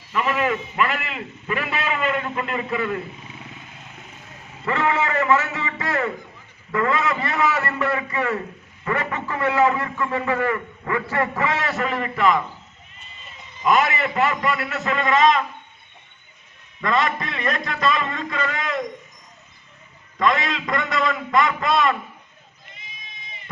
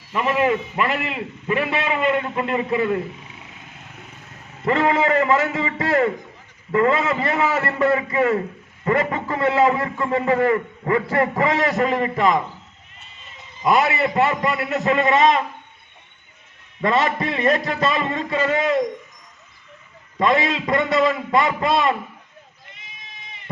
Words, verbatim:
நமது மனதில் திறந்தோறும் ஓடிக் கொண்டிருக்கிறது. திருவள்ளுவரை மறைந்துவிட்டு இந்த உலகம் இயங்காது என்பதற்கு பிறப்புக்கும் எல்லா உயிர்க்கும் என்பது ஒற்றை குறையே சொல்லிவிட்டார். ஆரிய பார்ப்பான் என்ன சொல்லுகிறான்? இந்த நாட்டில் ஏற்றத்தாழ்வு இருக்கிறது. தலையில் பிறந்தவன் பார்ப்பான்,